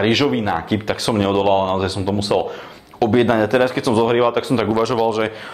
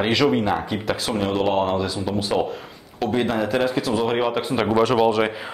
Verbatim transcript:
rýžový nákyp, tak som neodolal, naozaj som to musel objednať. A teraz, keď som zohrieval, tak som tak uvažoval, že